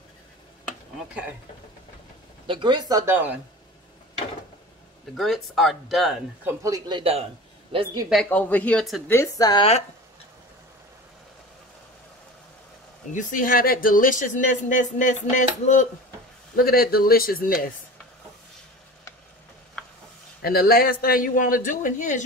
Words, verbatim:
Okay. The grits are done. The grits are done. Completely done. Let's get back over here to this side. And you see how that deliciousness, ness, ness, ness look? Look at that deliciousness. And the last thing you want to do in here is